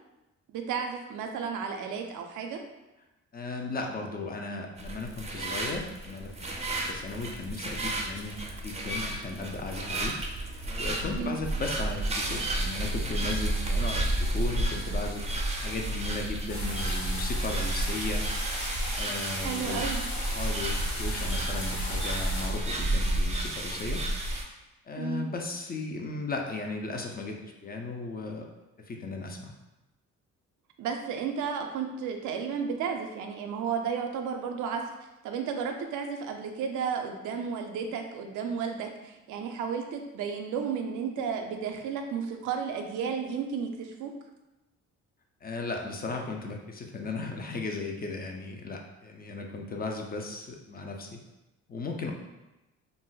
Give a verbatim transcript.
بتعزف مثلًا على آلات أو حاجة؟ آمم، لأ برضه أنا لمّا أنا كنت صغير، لمّا أنا كنت في ثانوي كان نفسي أجيب كمان كيبورد عشان أبدأ أعزف عليه، وكنت باعزف بس على الكيبورد، يعني أنا كنت بانزّل أنا على الكيبورد كنت باعزف حاجات جميلة جدًا من الموسيقى الروسية آآ، حلو زي أوي. هارو شوشة مثلًا دي حاجة معروفة جدًا في الموسيقى الروسية، آآ، إمم. بس م لأ يعني للأسف ما جبتش بيانو واكتفيت إن أنا أسمع. بس أنت كنت تقريبًا بتعزف، يعني ما هو ده يعتبر برضه عزف. طب أنت جرّبت تعزف قبل كده قدّام والدتك، قدّام والدك، يعني حاولت تبيّن لهم إن أنت بداخلك موسيقار الأجيال يمكن يكتشفوك؟ آآ لأ، بصراحة كنت باتكسف إن أنا أعمل حاجة زي كده يعني لأ، يعني أنا كنت باعزف بس مع نفسي، وممكن